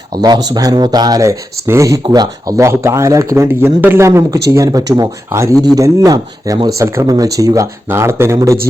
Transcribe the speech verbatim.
അള്ളാഹു സുബ്ഹാനഹു വ തആല സ്നേഹിക്കുക, അള്ളാഹു തആലയ്ക്ക് വേണ്ടി എന്തെല്ലാം നമുക്ക് ചെയ്യാൻ പറ്റുമോ ആ രീതിയിലെല്ലാം നമ്മൾ സൽക്കർമ്മങ്ങൾ ചെയ്യുക. നാളത്തെ നമ്മുടെ